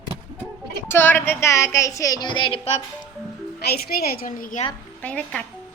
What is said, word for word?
ചോറൊക്കെ കഴിച്ച് കഴിഞ്ഞു. ഇപ്പം ഐസ്ക്രീം കഴിച്ചുകൊണ്ടിരിക്കുക. ഭയങ്കര